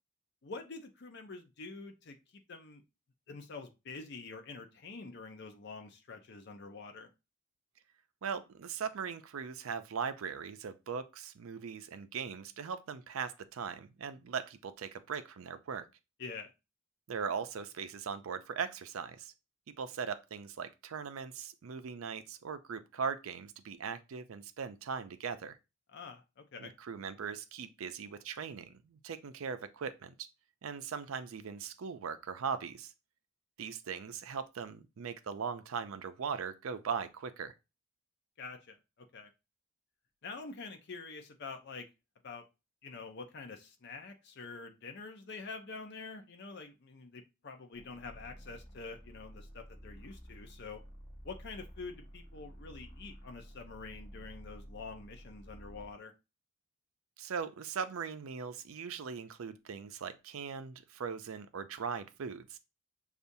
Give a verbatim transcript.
What do the crew members do to keep them themselves busy or entertained during those long stretches underwater? Well, the submarine crews have libraries of books, movies, and games to help them pass the time and let people take a break from their work. Yeah. There are also spaces on board for exercise. People set up things like tournaments, movie nights, or group card games to be active and spend time together. Ah, And okay. crew members keep busy with training, taking care of equipment, and sometimes even schoolwork or hobbies. These things help them make the long time underwater go by quicker. Gotcha. Okay. Now I'm kind of curious about like about you know what kind of snacks or dinners they have down there. You know, like I mean, they probably don't have access to you know the stuff that they're used to. So, what kind of food do people really eat on a submarine during those long missions underwater? So, submarine meals usually include things like canned, frozen, or dried foods.